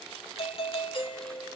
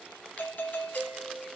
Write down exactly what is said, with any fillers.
(no speech)